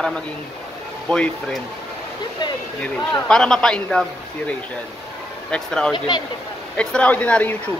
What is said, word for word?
para maging boyfriend ni Rachel. Para mapa-in love si Rachel. Extraordinary. Extraordinary YouTuber.